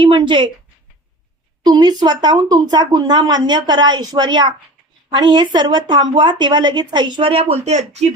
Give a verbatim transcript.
म्हणजे तुम्ही स्वतःहून तुमचा गुन्हा मान्य करा ऐश्वर्या, आणि हे सर्व थांबवा. तेव्हा लगेच ऐश्वर्या बोलते, अजिबात